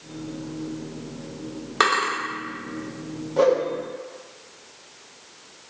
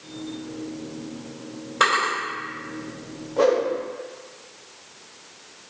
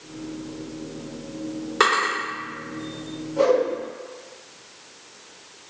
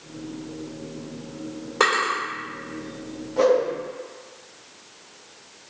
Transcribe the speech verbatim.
(no speech)